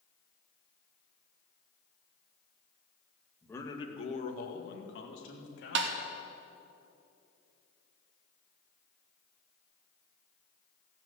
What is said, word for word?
Bernadette Gore Hall in Coniston Castle.